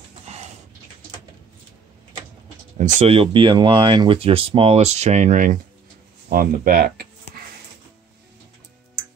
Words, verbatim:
And so you'll be in line with your smallest chainring on the back.